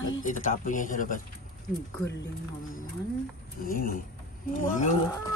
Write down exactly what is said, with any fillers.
Itatapon niya sa labas. Galing naman. Mm. Wow.